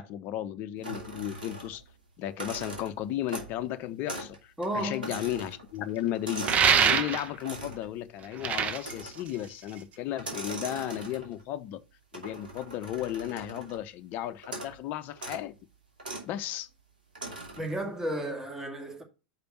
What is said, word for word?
مباراه ما بين ريال مدريد ويوفنتوس، ده كان مثلا كان قديما الكلام ده كان بيحصل، اه هيشجع مين؟ هيشجع ريال مدريد. مين لاعبك المفضل؟ يقول لك على عيني وعلى راسي يا سيدي، بس انا بتكلم في ان ده نادي المفضل، نادي المفضل هو اللي انا هفضل اشجعه لحد اخر لحظه في حياتي بس. بجد آه، يعني